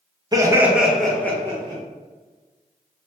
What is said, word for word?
(no speech)